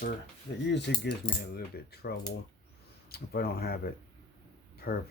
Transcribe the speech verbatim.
It usually gives me a little bit of trouble if I don't have it perfect.